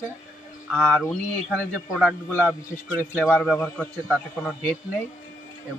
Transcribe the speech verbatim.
আর উনি এখানে যে প্রোডাক্টগুলো বিশেষ করে ফ্লেভার ব্যবহার করছে তাতে কোনো ডেট নেই